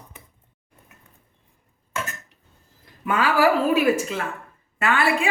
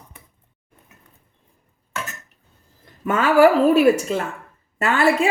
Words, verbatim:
மாவை மூடி வச்சுக்கலாம். நாளைக்கு